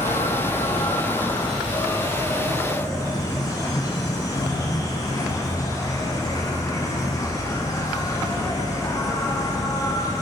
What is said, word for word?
(no speech)